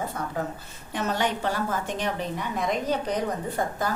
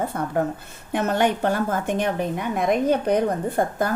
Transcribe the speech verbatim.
சாப்பிடணும். நம்மெல்லாம் இப்போல்லாம் பார்த்தீங்க அப்படின்னா நிறைய பேர் வந்து சத்தான